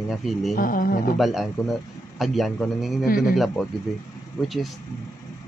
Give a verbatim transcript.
nga feeling, uh-huh. nga dubalaan ko na agyan ko na nang mm-hmm. naglapot, gitu. Which is